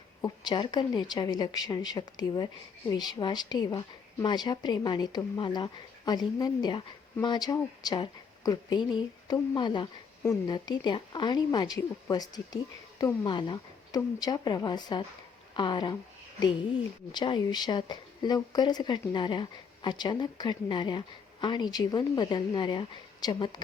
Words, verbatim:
उपचार करण्याच्या विलक्षण शक्तीवर विश्वास ठेवा. माझ्या प्रेमाने तुम्हाला आलिंगन द्या. माझ्या उपचार कृपेने तुम्हाला उन्नती द्या आणि माझी उपस्थिती तुम्हाला तुमच्या प्रवासात आराम देईल. तुमच्या आयुष्यात लवकरच घडणाऱ्या, अचानक घडणाऱ्या आणि जीवन बदलणाऱ्या चमत्कार